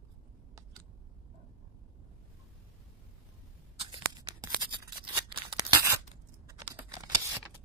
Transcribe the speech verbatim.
(no speech)